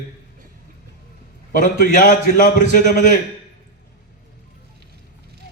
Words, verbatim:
परंतु या जिल्हा परिषदेमध्ये